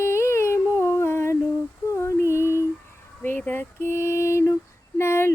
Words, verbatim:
ఏమో అనుకుని వెదకేను నలు